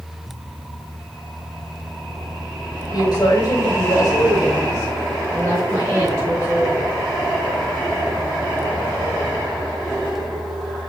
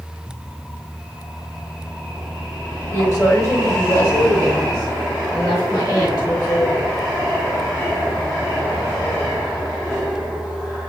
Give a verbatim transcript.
E os olhos entendiam as goleiras. Enough my aunt was over.